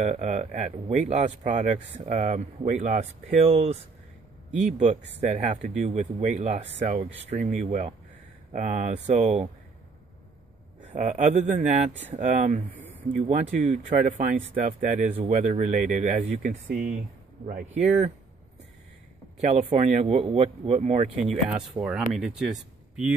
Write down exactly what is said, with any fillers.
uh, at weight loss products, um, weight loss pills, ebooks that have to do with weight loss sell extremely well. Uh, so uh, other than that, um, you want to try to find stuff that is weather related. As you can see right here, California, what, what, what more can you ask for? I mean, it's just